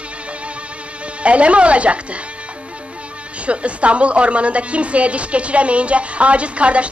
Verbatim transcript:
Ele mi olacaktı? Şu İstanbul ormanında kimseye diş geçiremeyince aciz kardeşler